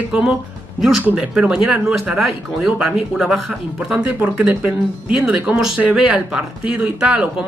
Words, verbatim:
como Jules Koundé, pero mañana no estará y como digo, para mí una baja importante porque dependiendo de cómo se vea el partido y tal, o cómo